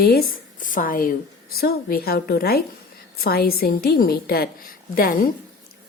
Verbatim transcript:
is five. So we have to write five centimeter. Then